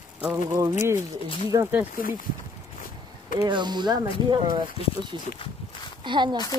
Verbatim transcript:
En gros, lui, gigantesque bite. Et euh, Moula m'a dit, euh, est-ce que je peux sucer? Ah non, c'est